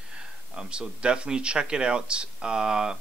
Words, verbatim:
Um, so definitely check it out. Uh,